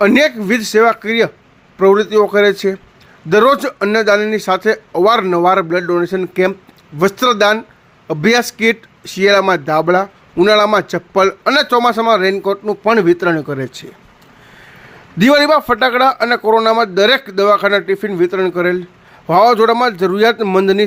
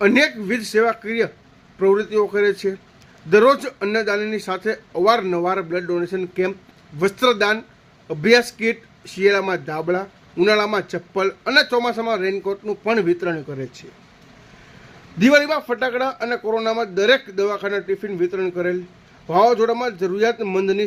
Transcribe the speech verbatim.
અનેકવિધ સેવાકીય પ્રવૃત્તિઓ કરે છે. દરરોજ અન્નદાનની સાથે અવારનવાર બ્લડ ડોનેશન કેમ્પ, વસ્ત્રદાન, અભ્યાસ કીટ, શિયાળામાં ધાબળા, ઉનાળામાં ચપ્પલ અને ચોમાસામાં રેનકોટનું પણ વિતરણ કરે છે. દિવાળીમાં ફટાકડા અને કોરોનામાં દરેક દવાખાના ટિફિન વિતરણ કરેલ. વાવાઝોડામાં જરૂરિયાતમંદની